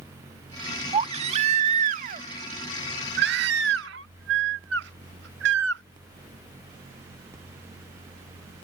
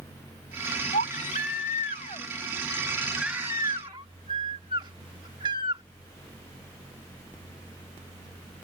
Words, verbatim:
(no speech)